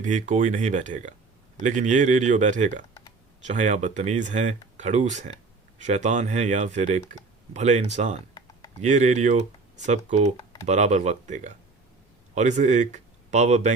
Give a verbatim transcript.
भी कोई नहीं बैठेगा, लेकिन ये रेडियो बैठेगा, चाहे आप बदतमीज हैं, खड़ूस हैं, शैतान हैं या फिर एक भले इंसान। ये रेडियो सबको बराबर वक्त देगा और इसे एक पावर बैंक